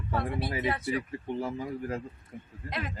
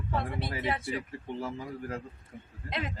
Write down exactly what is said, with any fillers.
Sanırım onu elektrikli kullanmanız biraz da sıkıntı değil mi? Evet.